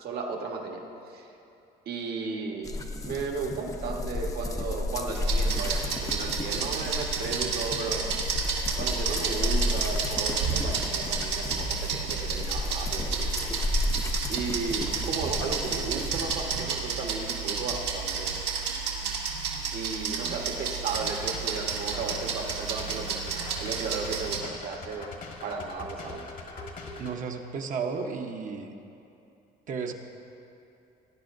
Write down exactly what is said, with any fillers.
son las otras materias. Y me, me gusta bastante cuando, cuando entiendo, cuando entiendo me respeto y todo, pero cuando entiendo me gusta, y como algo que me gusta, me apasiona, yo también disfruto bastante. Y no se hace pesado el hecho de estudiar, como que a veces va a hacer todo lo que es lo que te gusta, no se hace para nada. No se hace pesado y te ves